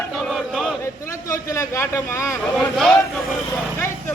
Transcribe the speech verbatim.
రైతులతో చెలగాటమా